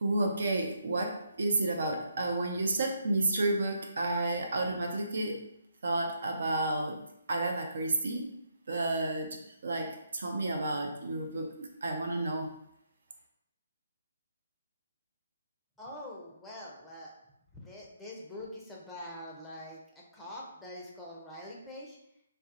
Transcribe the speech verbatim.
Ooh, okay, what is it about? Uh, when you said mystery book, I automatically thought about Agatha Christie, but like, tell me about your book. I want to know. Oh, well, well, th- this book is about like a cop that is called Riley Page.